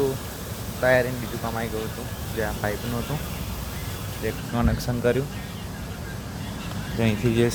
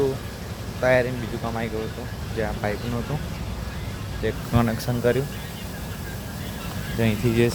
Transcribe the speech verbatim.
ટાયરીને બીજું કામ આવી ગયું હતું, જે આ પાઇપનું હતું, એક કનેક્શન કર્યું. અહીંથી જે